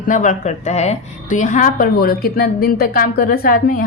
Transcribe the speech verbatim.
कितना वर्क करता है। तो यहाँ पर वो लोग कितना दिन तक काम कर रहे हैं साथ में।